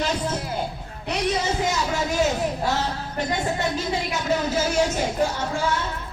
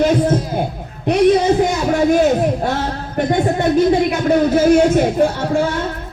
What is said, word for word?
દેશ છે તે દિવસે આપણો દેશ પ્રજાસત્તાક દિન તરીકે આપણે ઉજવીએ છીએ તો આપણો આ